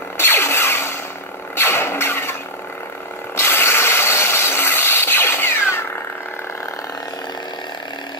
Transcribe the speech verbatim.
(no speech)